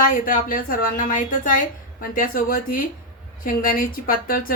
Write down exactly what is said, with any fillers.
हे तर आपल्याला सर्वांना माहीतच आहे, पण त्यासोबत ही शेंगदाण्याची पातळ